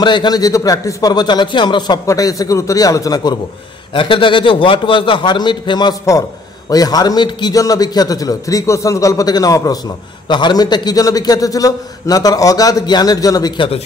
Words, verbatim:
আমরা এখানে যেহেতু প্র্যাকটিস পর্ব চালাচ্ছি আমরা সবকটা এসএকের উত্তরই আলোচনা করব। একের জায়গায় যে what was the hermit famous for, ওই হারমিট কী জন্য বিখ্যাত ছিল? থ্রি কোশ্চেন্স গল্প থেকে নেওয়া প্রশ্ন। তো হারমিটটা কী জন্য বিখ্যাত ছিল? না তার অগাধ জ্ঞানের জন্য বিখ্যাত ছিল।